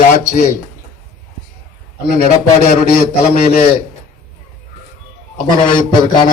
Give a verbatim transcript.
ஆட்சியை அண்ணன் எடப்பாடியாருடைய தலைமையிலே அமர வைப்பதற்கான